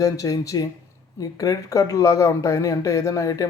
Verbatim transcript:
design చేయించి ఈ credit card లాగా ఉంటాయని, అంటే ఏదైనా ఏటీఎం